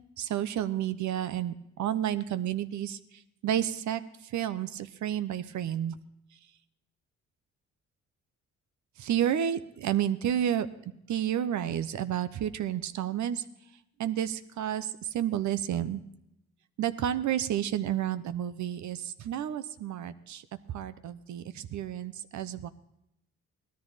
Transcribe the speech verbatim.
social media, and online communities dissect films frame by frame. Theory, I mean, theory, theorize about future installments and discuss symbolism. The conversation around the movie is now as much a part of the experience as well.